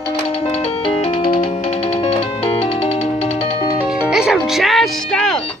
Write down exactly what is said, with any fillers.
There's some trash stuff.